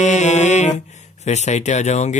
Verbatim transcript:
फिर साइड पे आ जाओगे।